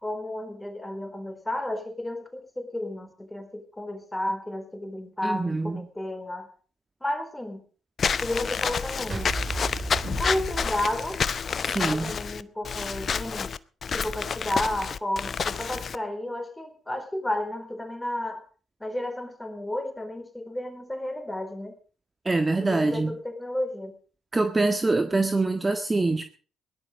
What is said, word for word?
como a gente havia conversado, acho que a criança tem que ser criança, a criança tem que conversar, a criança tem que brincar, tem que comer terra. Mas assim, como você falou também, com cuidado, um pouco, um pouco castigar, forma, só para distrair, eu acho que, acho que vale, né? Porque também na, na geração que estamos hoje, também a gente tem que ver a nossa realidade, né? É Não tem que ver verdade. tudo tecnologia. Que eu penso, eu penso muito assim, tipo,